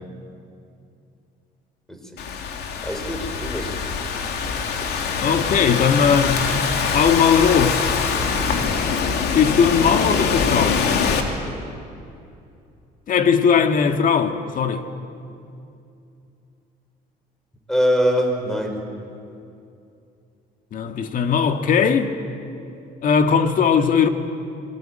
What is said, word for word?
Witzig. Alles gut. Okay, dann äh, hau mal los. Bist du ein Mann oder eine Frau? Äh, bist du eine Frau? Sorry. Äh, nein. Ja, bist du ein Mann? Okay. Äh, kommst du aus Europa?